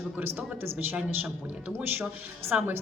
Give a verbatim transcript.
використовувати звичайні шампуні, тому що саме